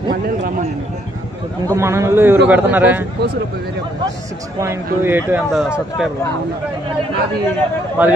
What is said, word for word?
ఇంకా మనలో ఎవరు పెడుతున్నారా? సిక్స్ పాయింట్ ఎయిట్ ఎంత సబ్స్క్రైబర్.